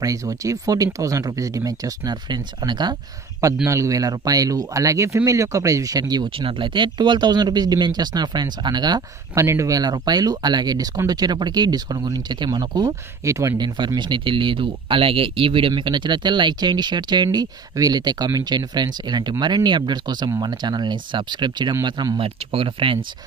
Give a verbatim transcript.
Price వచ్చి fourteen thousand rupees demand చేస్తున్నారు friends, అనగా పద్నాలుగు వేల రూపాయలు. అలాగే ఫిమేల్ యొక్క ప్రైస్ విషయానికి వచ్చినట్లయితే ట్వెల్వ్ థౌసండ్ రూపీస్ డిమాండ్ చేస్తున్నారు ఫ్రెండ్స్, అనగా పన్నెండు వేల రూపాయలు. అలాగే డిస్కౌంట్ వచ్చేటప్పటికి డిస్కౌంట్ గురించి అయితే మనకు ఎటువంటి ఇన్ఫర్మేషన్ అయితే లేదు. అలాగే ఈ వీడియో మీకు నచ్చినట్లయితే లైక్ చేయండి, షేర్ చేయండి, వీలైతే కామెంట్ చేయండి ఫ్రెండ్స్. ఇలాంటి మరిన్ని అప్డేట్స్ కోసం మన ఛానల్ని సబ్స్క్రైబ్ చేయడం మాత్రం మర్చిపోకండి ఫ్రెండ్స్.